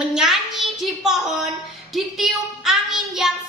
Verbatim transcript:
Menyanyi di pohon, ditiup angin yang